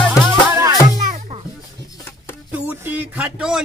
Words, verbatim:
टूटी खटोली